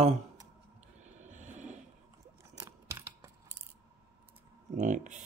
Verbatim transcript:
Next.